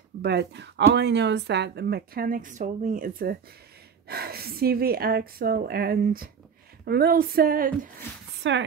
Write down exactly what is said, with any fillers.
But all I know is that the mechanics told me it's a C V axle, and I'm a little sad. Sorry.